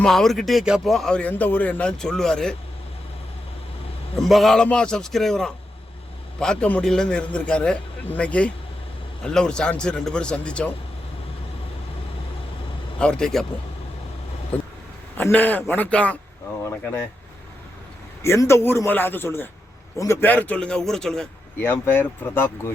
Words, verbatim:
நம்ம அவர்கிட்டயே கேட்போம், அவர் எந்த ஊர் என்னன்னு சொல்லுவார். ரொம்ப காலமாக சப்ஸ்கிரைபரான் பார்க்க முடியலன்னு இருந்திருக்காரு. இன்னைக்கு நல்ல ஒரு சான்ஸு, ரெண்டு பேரும் சந்தித்தோம். அவர்கிட்டே கேட்போம். அண்ணே வணக்கம். வணக்கண்ணே. எந்த ஊர் முதல்ல அதை சொல்லுங்கள், உங்கள் பேரை சொல்லுங்கள், ஊரை சொல்லுங்கள். என் பேர் பிரதாப் கோஷ்.